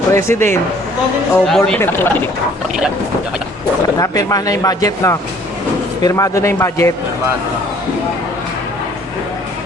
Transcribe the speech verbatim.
President o board member. Napirmahan na yung budget, no? Pirmado na yung budget.